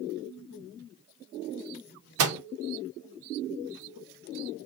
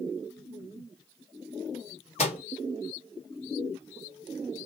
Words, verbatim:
(no speech)